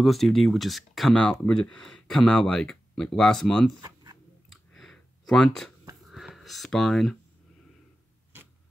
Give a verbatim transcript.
Ghost D V D, which has come out, which come out like like last month. Front, spine,